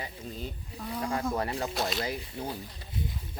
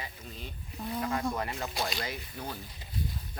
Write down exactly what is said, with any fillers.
ตรงนี้แล้วก็ตัวนั้นเราปล่อยไว้นู่น